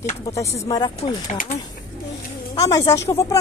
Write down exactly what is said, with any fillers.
Tem que botar esses maracujá. Uhum. Ah, mas acho que eu vou pra